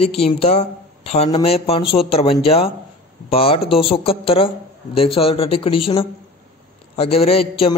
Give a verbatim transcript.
कीमत अठानवे पाँच सौ तरवंजा बाट दो सौ इकहत्तर देख सकते टर्टी कंडीशन। अगे वीरे